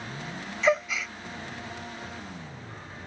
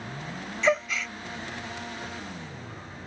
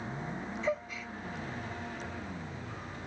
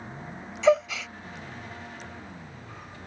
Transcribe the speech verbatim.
(no speech)